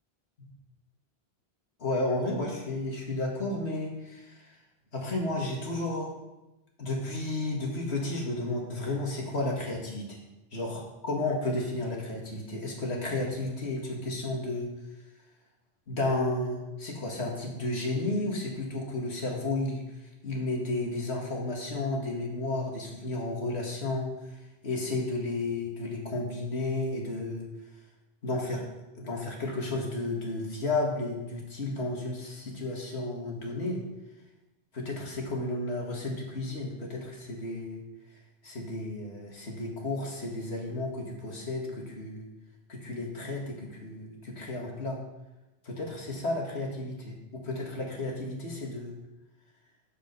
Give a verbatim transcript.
Ouais, en vrai, moi, je suis, je suis d'accord, mais après, moi, j'ai toujours, depuis, depuis petit, je me demande vraiment c'est quoi la créativité? Genre, comment on peut définir la créativité? Est-ce que la créativité est une question de, d'un, c'est quoi? C'est un type de génie ou c'est plutôt que le cerveau, il, il met des, des informations, des mémoires, des souvenirs en relation et essaye de les, de les combiner et de, d'en faire, d'en faire quelque chose de, de viable et d'utile dans une situation donnée. Peut-être c'est comme une recette de cuisine, peut-être c'est des, c'est des, euh, c'est des courses, c'est des aliments que tu possèdes, que tu, que tu les traites et que tu, tu crées un plat. Peut-être c'est ça la créativité. Ou peut-être la créativité c'est de,